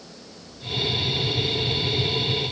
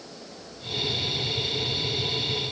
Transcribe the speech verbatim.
(no speech)